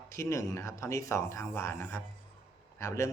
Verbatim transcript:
ที่หนึ่งนะครับท่อนที่สองทางหวานนะครับนะครับเริ่ม